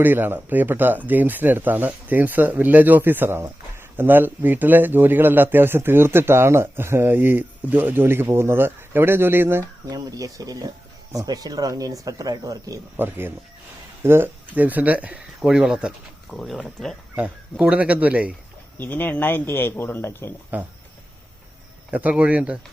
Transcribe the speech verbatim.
ജോലിയിലാണ്. പ്രിയപ്പെട്ട ജെയിംസിന്റെ അടുത്താണ്. James village ഓഫീസറാണ്. എന്നാൽ വീട്ടിലെ ജോലികളെല്ലാം അത്യാവശ്യം തീർത്തിട്ടാണ് ഈ ജോലിക്ക് പോകുന്നത്. എവിടെയാണ് ജോലി ചെയ്യുന്നത്? ഞാൻ മുരിക്കാശ്ശേരിയിൽ സ്പെഷ്യൽ റവന്യൂ ഇൻസ്പെക്ടറായിട്ട് വർക്ക് ചെയ്യുന്നു വർക്ക് ചെയ്യുന്നു ഇത് ജെയിംസിന്റെ കോഴി വളർത്തൽ കോഴി വളർത്തൽ കൂടിനൊക്കെ എന്തുവല്ലേ? ഇതിന് എണ്ണായിരം രൂപയായി കൂടുണ്ടാക്കിയതിന്. എത്ര കോഴിയുണ്ട്?